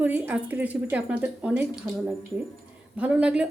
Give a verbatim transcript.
করি আজকের রেসিপিটি আপনাদের অনেক ভালো লাগবে। ভালো লাগলে